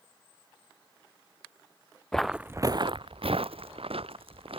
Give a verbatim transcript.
(no speech)